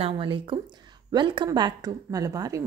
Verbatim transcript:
Assalamu alaikum. Welcome back to Malabari